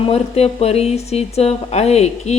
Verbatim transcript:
सामर्थ्य परीशीच आहे की